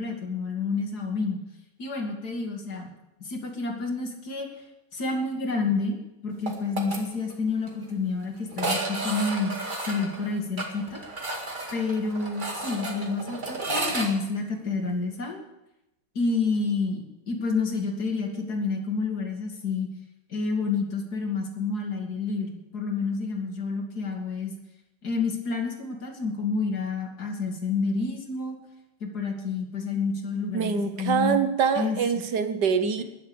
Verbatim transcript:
como de lunes a domingo. Y bueno, te digo, o sea, Zipaquirá pues no es que sea muy grande, porque pues no sé si has tenido la oportunidad ahora que estás aquí como salir por ahí cerquita, pero sí, lo más cerca es la Catedral de Sal, y, y pues no sé, yo te diría que también hay como lugares así eh, bonitos, pero más como al aire libre. Por lo menos, digamos, yo lo que hago es, eh, mis planes como tal son como ir a, a hacer senderismo, que por aquí pues hay muchos lugares. Me encanta el senderismo.